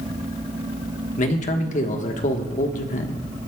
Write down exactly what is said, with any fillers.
Many charming tales are told of old Japan.